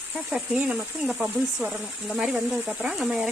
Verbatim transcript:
சட்னி நமக்கு இந்த பபுள்ஸ் வரணும். இந்த மாதிரி வந்ததுக்கப்புறம் நம்ம